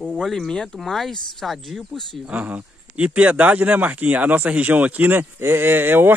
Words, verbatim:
o alimento mais sadio possível. Uhum. E piedade, né, Marquinhos? A nossa região aqui, né, é, é, é